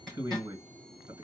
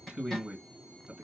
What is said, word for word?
Two wing with